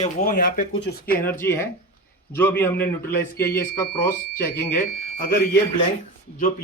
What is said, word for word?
वो यहाँ पे कुछ उसकी एनर्जी है जो भी हमने न्यूट्रलाइज किया, ये इसका क्रॉस चेकिंग है। अगर ये ब्लैंक जो